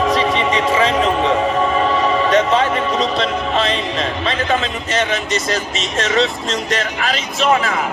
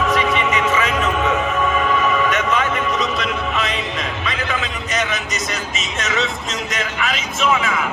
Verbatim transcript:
sich in die Trennung der beiden Gruppen ein. Meine Damen und Herren, das ist die Eröffnung der Arizona.